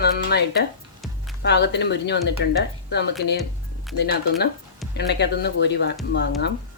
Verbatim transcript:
നന്നായിട്ട് പാകത്തിന് മുരിഞ്ഞു വന്നിട്ടുണ്ട്. ഇത് നമുക്കിനി ഇതിനകത്തുനിന്ന് എണ്ണയ്ക്കകത്തുനിന്ന് കോരി വാങ്ങാം.